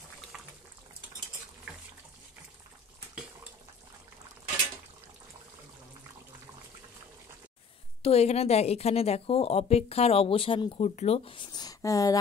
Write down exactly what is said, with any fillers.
তো এখানে এখানে দেখো অপেক্ষার অবসান ঘটলো।